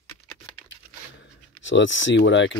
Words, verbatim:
So let's see what I can